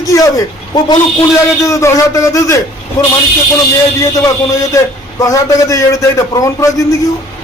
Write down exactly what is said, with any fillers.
কি হবে ও বলুক কোন জায়গাতে দশ হাজার টাকা দিয়েছে কোনো মানুষকে কোনো মেয়ে বিয়েতে বা কোনো ইয়েতে দশ হাজার টাকা দিয়ে এটা প্রমাণ করার জিন্দিগি